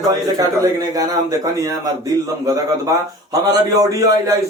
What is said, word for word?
कहीं से काटे लेकिन गाना हम देखनी है, हमारा दिल दम गदगद बा। हमारा भी ऑडियो आई